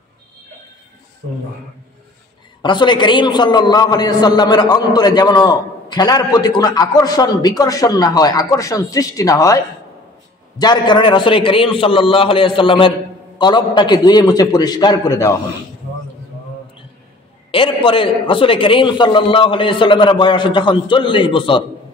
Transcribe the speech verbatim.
রাসূল করিম সাল্লাল্লাহু আলাইহি ওয়াসাল্লামের অন্তরে যেমন খেলার প্রতি কোনো আকর্ষণ বিকর্ষণ না হয়, আকর্ষণ সৃষ্টি না হয়, যার কারণে রাসূল করিম সাল্লাল্লাহু আলাইহি ওয়াসাল্লামের কলবটাকে ধুয়ে মুছে পরিষ্কার করে দেওয়া হলো। এরপরে রাসূল করিম সাল্লাল্লাহু আলাইহি ওয়াসাল্লামের বয়স যখন চল্লিশ বছর,